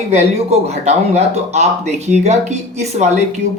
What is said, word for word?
value को घटाऊंगा तो आप देखिएगा कि इस वाले क्यूब